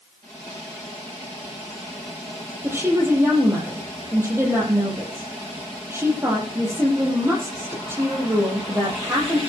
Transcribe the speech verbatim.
But she was a young mother, and she did not know this. She thought you simply must stick to your rule about half an